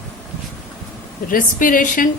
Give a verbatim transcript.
respiration